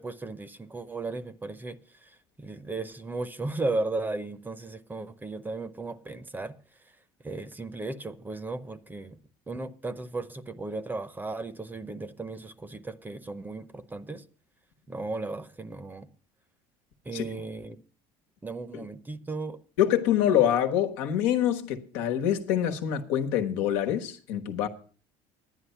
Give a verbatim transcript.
pues treinta y cinco dólares me parece, es mucho, la verdad, y entonces es como que yo también me pongo a pensar eh, el simple hecho, pues, ¿no? Porque uno, tanto esfuerzo que podría trabajar y todo eso y vender también sus cositas que son muy importantes, no, la verdad es que no. Sí. Eh, Dame un momentito. Yo que tú no lo hago, a menos que tal vez tengas una cuenta en dólares en tu banco.